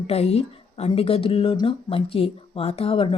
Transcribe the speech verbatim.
ఉంటాయి. అన్ని గదుల్లోనూ మంచి వాతావరణం